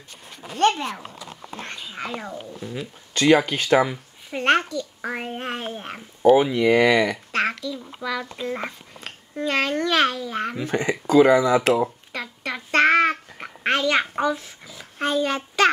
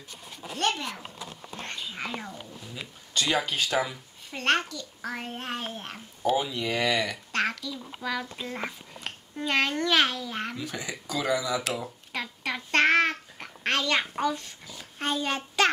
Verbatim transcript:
Level na Halloween. Czy jakiś tam... Flaki olejem. O nie. Taki podlaw. Nie, nie jem. Kura na to. To, to tak, a ja os, a ja tak.